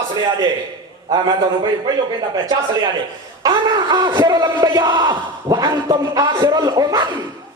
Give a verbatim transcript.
ਲਿਆ ਜੇ ਆ ਮੈਂ ਤੁਹਾਨੂੰ ਪਹਿਲਾਂ ਕਹਿੰਦਾ ਪਿਆ ਚੱਸ ਲਿਆ ਜੇ ਅਨਾ ਆਖਿਰੁਲ ਅੰਬਿਆ व अंतुम आखिरुल उमम